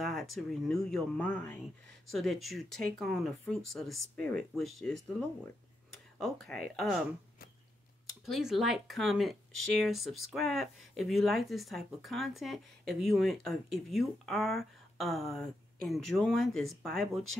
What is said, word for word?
God to renew your mind so that you take on the fruits of the Spirit, which is the Lord. Okay. Um, please like, comment, share, subscribe if you like this type of content. If you uh, if you are uh, enjoying this Bible channel.